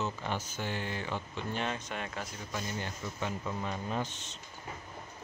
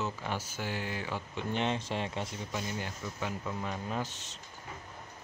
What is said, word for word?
Untuk A C outputnya saya kasih beban ini ya, beban pemanas